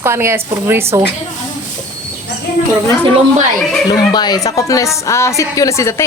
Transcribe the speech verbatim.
Kuan guys, progreso. Progreso Lumbay. Lumbay. Sakop na, ah, sityo na si dati.